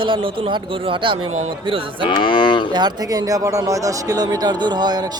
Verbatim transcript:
জেলার নতুন হাট গরুর হাটে আমি মোহাম্মদ ফিরোজ হোসেন। এই হাট থেকে ইন্ডিয়া পাড়া নয় দশ কিলোমিটার দূর হয়, অনেক